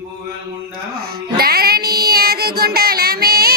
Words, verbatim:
தரணி அது குண்டலமே